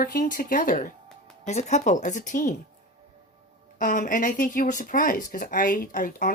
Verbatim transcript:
working together as a couple, as a team. Um, and I think you were surprised, because I, I honestly